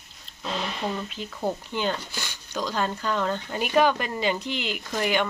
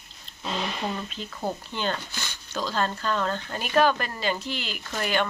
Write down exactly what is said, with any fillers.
น้ำพงน้ำพริกหกเนี่ยโต๊ะทานข้าวนะอันนี้ก็เป็นอย่างที่เคยเอา